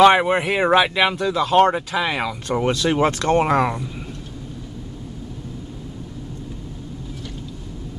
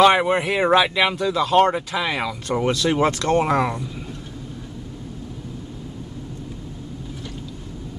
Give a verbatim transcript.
All right, we're here right down through the heart of town, so we'll see what's going on.